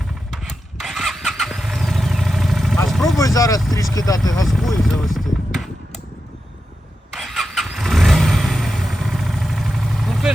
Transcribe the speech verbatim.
А спробуй зараз трішки дати газку і завести.